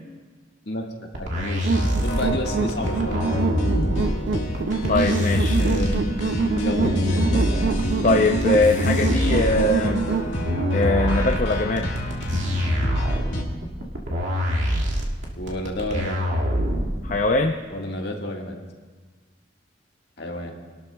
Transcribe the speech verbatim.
نفسك ماشي. خد بقى دي بس دي صعبة طيب ماشي. طيب الحاجة دي آه، آه، نبات ولا جماد؟ ولا ده ولا ده؟ حيوان؟ ولا نبات ولا جماد؟ حيوان.